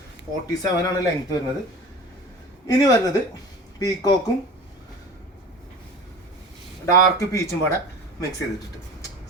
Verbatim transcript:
Forty seven ആണ് length വരുന്നത്. ഇനി വരുന്നത് പീക്കോക്കും ഡാർക്ക് പീച്ചും പാടെ മിക്സ് ചെയ്തിട്ടിട്ട്